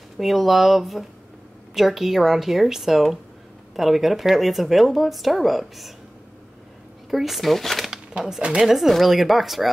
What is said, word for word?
We love jerky around here, so that'll be good. Apparently it's available at Starbucks. Hickory smoked. That was, oh man, this is a really good box for us.